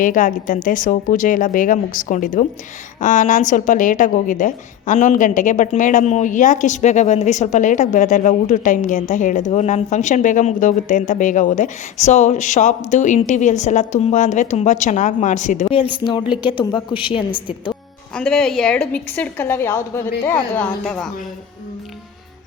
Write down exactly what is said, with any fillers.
ಬೇಗ ಆಗಿತ್ತಂತೆ. ಸೊ ಪೂಜೆ ಎಲ್ಲ ಬೇಗ ಮುಗಿಸ್ಕೊಂಡಿದ್ವು. ನಾನು ಸ್ವಲ್ಪ ಲೇಟಾಗಿ ಹೋಗಿದ್ದೆ ಹನ್ನೊಂದು ಗಂಟೆಗೆ. ಬಟ್ ಮೇಡಮ್ಮು ಯಾಕೆ ಇಷ್ಟು ಬೇಗ ಬಂದ್ವಿ, ಸ್ವಲ್ಪ ಲೇಟಾಗಿ ಬರೋದಲ್ವ ಊಟದ ಟೈಮ್ಗೆ ಅಂತ ಹೇಳಿದ್ವು. ನಾನು ಫಂಕ್ಷನ್ ಬೇಗ ಮುಗಿದೋಗುತ್ತೆ ಅಂತ ಬೇಗ ಹೋದೆ. ಸೊ ಶಾಪ್ದು ಇಂಟೀರಿಯಲ್ಸ್ ಎಲ್ಲ ತುಂಬ ಅಂದರೆ ತುಂಬ ಚೆನ್ನಾಗಿ ಮಾಡಿಸಿದ್ವು. ಇಂಟೀರಿಯಲ್ಸ್ ನೋಡಲಿಕ್ಕೆ ತುಂಬ ಖುಷಿ ಅನ್ನಿಸ್ತಿತ್ತು. ಅಂದರೆ ಎರಡು ಮಿಕ್ಸ್ಡ್ ಕಲರ್ ಯಾವ್ದು ಬರುತ್ತೆ ಅದು ಅಥವಾ